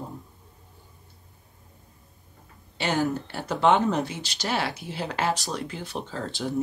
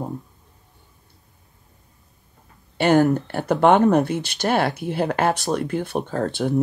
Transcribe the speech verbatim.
And at the bottom of each deck, you have absolutely beautiful cards with